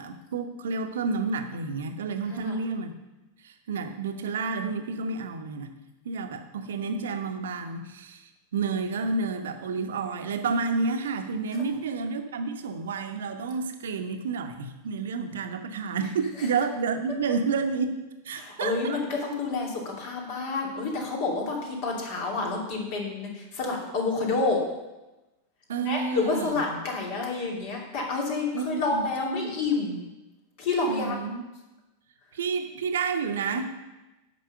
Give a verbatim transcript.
พวกเขาเรียกว่าเพิ่มน้ำหนักอะไรอย่างเงี้ยก็เลยค่อนข้างเลี่ยงมันขนาดนูเทลล่าอะไรพวกนี้พี่ก็ไม่เอาเลยนะพี่จะเอาแบบโอเคเน้นแจมบางๆเนยก็เนยแบบโอลิฟออยล์อะไรประมาณนี้ค่ะคือเน้นนิดนึงด้วยความที่สูงวัยเราต้องสกรีนนิดหน่อยในเรื่องของการรับประทานเยอะเยอะนิดนึงเรื่องนี้เอ้ยมันก็ต้องดูแลสุขภาพบ้างเอ้ยแต่เขาบอกว่าบางทีตอนเช้าอ่ะเรากินเป็นสลัดอะโวคาโดนะหรือว่าสลัดไก่อะไรอย่างเงี้ยแต่เอาจริงเคยลองแล้วไม่อิ่มพี่ลองยังพี่พี่ได้อยู่นะ